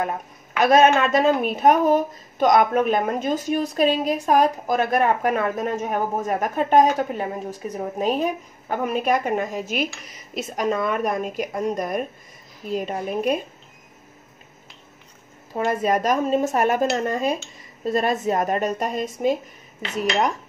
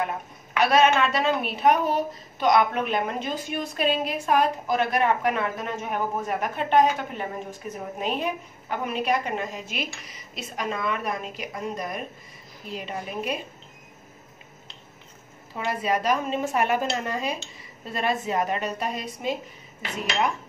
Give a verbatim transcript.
वाला। अगर अनारदाना मीठा हो तो आप लोग लेमन जूस यूज़ करेंगे साथ, और अगर आपका अनारदाना जो है वो बहुत ज़्यादा खट्टा है तो फिर लेमन जूस की ज़रूरत नहीं है। अब हमने क्या करना है जी, इस अनारदाने के अंदर ये डालेंगे, थोड़ा ज़्यादा हमने मसाला बनाना है तो ज़रा ज़्यादा डलता है इसमें ज़ीरा,